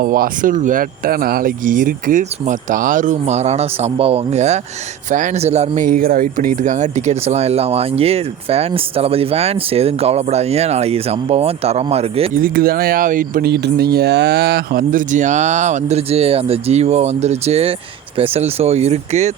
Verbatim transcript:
வசூல் வேட்டை நாளைக்கு இருக்குது. சும்மா தாறு மாறான சம்பவங்க. ஃபேன்ஸ் எல்லாருமே ஈகராக வெயிட் பண்ணிகிட்டு இருக்காங்க. டிக்கெட்ஸ் எல்லாம் எல்லாம் வாங்கி ஃபேன்ஸ் தளபதி ஃபேன்ஸ் எதுவும் கவலைப்படாதீங்க, நாளைக்கு சம்பவம் தரமாக இருக்குது. இதுக்கு தானேயா வெயிட் பண்ணிக்கிட்டு இருந்தீங்க? வந்துருச்சியா? வந்துருச்சு, அந்த ஜீவோ வந்துருச்சு. ஸ்பெஷல் ஷோ இருக்குது.